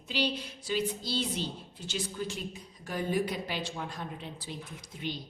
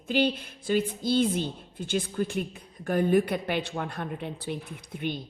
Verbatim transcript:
three. So it's easy to just quickly go look at page one hundred twenty-three.